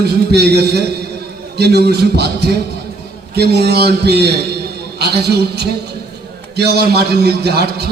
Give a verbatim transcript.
Nomination পেয়ে গেছে, কে nomination পাচ্ছে, কে মনোনয়ন পেয়ে আকাশে উঠছে, কেউ আবার মাটির নিচ দিয়ে হাঁটছে।